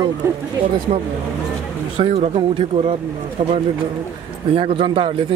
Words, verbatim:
प्रदेशमा सयौं रकम उठेको र तपाईहरुले यहाँको जनताहरुले